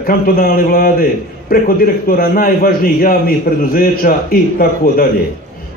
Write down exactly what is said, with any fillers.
kantonalne vlade, preko direktora najvažnijih javnih preduzeća i tako dalje.